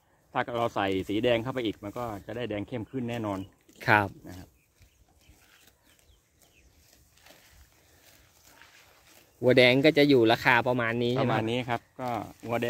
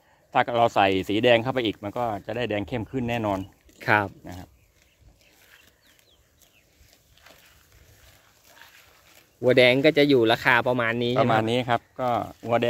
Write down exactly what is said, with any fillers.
ถ้าเราใส่สีแดงเข้าไปอีกมันก็จะได้แดงเข้มขึ้นแน่นอนครับนะครับวัวแดงก็จะอยู่ราคาประมาณนี้ประมาณนี้ครับก็วัวแดง